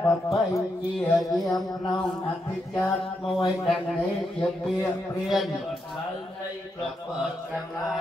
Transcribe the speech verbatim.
và phải chia em nông ăn thịt chát môi đằng ấy chiếc bia priên